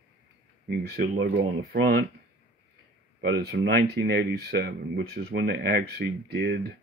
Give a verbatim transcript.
You can see the logo on the front, but it's from nineteen eighty-seven, which is when they actually did